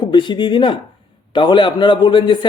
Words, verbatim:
খুব বেশি দিয়ে দিই না, তাহলে আপনারা বলবেন যে